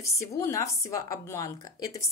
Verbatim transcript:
всего-навсего обманка. Это